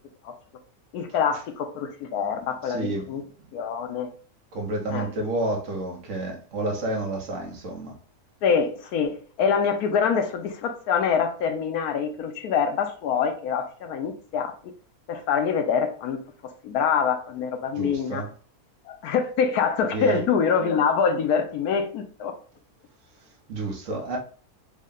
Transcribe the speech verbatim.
il classico cruciverba con la Sì, definizione. Eh. completamente vuoto, che o la sai o non la sai, insomma. Sì, sì, e la mia più grande soddisfazione era terminare i cruciverba suoi che lasciava iniziati per fargli vedere quanto fossi brava quando ero bambina. Giusto? Peccato che Io, lui rovinava il divertimento. giusto. Eh,